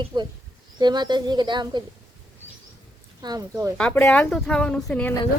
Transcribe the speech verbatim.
જય માતાજી કે આમ કરી આમ જોવે આપણે હાલતું થવાનું છે ને એને જો